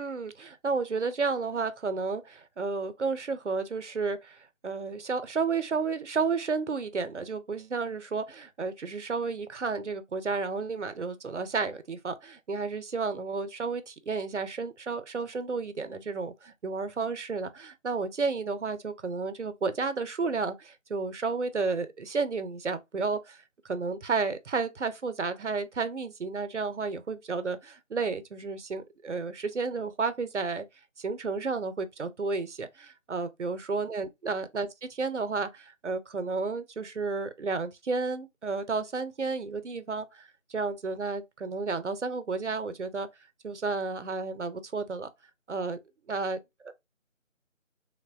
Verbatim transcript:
嗯，那我觉得这样的话，可能，呃，更适合就是，呃，稍稍微稍微稍微深度一点的，就不像是说，呃，只是稍微一看这个国家，然后立马就走到下一个地方。您还是希望能够稍微体验一下深稍稍深度一点的这种游玩儿方式的。那我建议的话，就可能这个国家的数量就稍微的限定一下，不要可能太太太复杂、太太密集，那这样的话也会比较的累，就是行呃，时间的花费在行程上的会比较多一些。呃，比如说那那那七天的话，呃，可能就是两天，呃，到三天一个地方，这样子，那可能两到三个国家，我觉得就算还蛮不错的了。呃，那